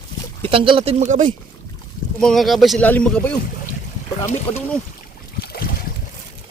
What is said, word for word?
Itanggal natin mga kabay. Mga kabay sa ilalim mga kabay. Oh. Marami pa doon oh.